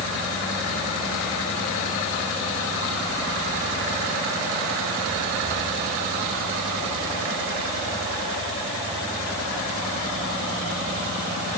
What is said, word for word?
(no speech)